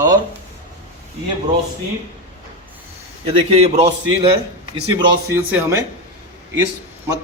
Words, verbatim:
और ये Bros seal, ये देखिए ये ब्रॉस सील है, इसी ब्रॉस सील से हमें इस